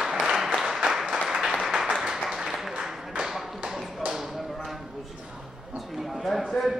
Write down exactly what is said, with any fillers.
Back to Costco, remember, was